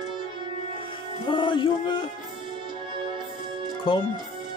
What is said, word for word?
Ah, Junge. Komm.